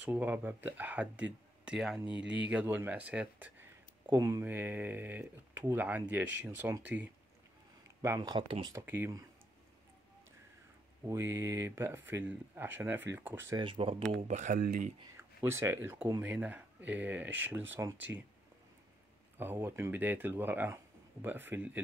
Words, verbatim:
صورة ببدأ أحدد يعني ليه جدول مقاسات. كم الطول عندي عشرين سنتي، بعمل خط مستقيم وبقفل عشان اقفل الكورساج برضو بخلي وسع الكم هنا عشرين سنتي اهوت من بداية الورقة، وبقفل